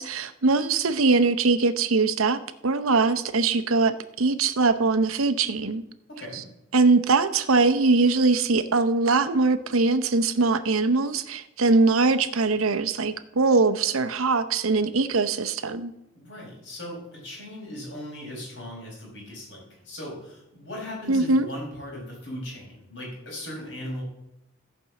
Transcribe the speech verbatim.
Most of the energy gets used up or lost as you go up each level in the food chain. And that's why you usually see a lot more plants and small animals than large predators like wolves or hawks in an ecosystem. Hmm.